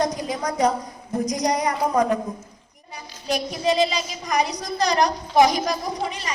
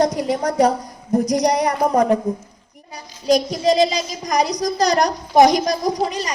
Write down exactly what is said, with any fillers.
ଥିଲେ ମଧ୍ୟ ବୁଝିଯାଏ ଆମ ମନକୁ। ଲେଖିଦେଲେ ଲାଗେ ଭାରି ସୁନ୍ଦର, କହିବାକୁ ପୁଣି